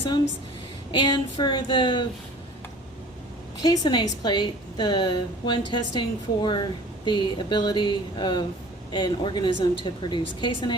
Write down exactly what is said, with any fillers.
And for the Casenace plate, the one testing for the ability of an organism to produce casein